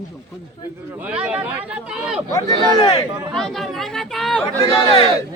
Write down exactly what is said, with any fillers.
నాయకత్వం